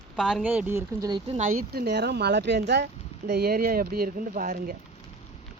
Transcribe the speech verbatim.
பாருங்கள் எப்படி இருக்குன்னு சொல்லிட்டு நைட்டு நேரம் மழை பெஞ்சா இந்த ஏரியா எப்படி இருக்குன்னு பாருங்கள்.